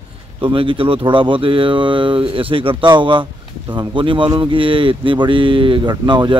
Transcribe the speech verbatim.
तो मैं कि चलो थोड़ा बहुत ऐसे ही करता होगा, तो हमको नहीं मालूम कि ये इतनी बड़ी घटना हो जाए।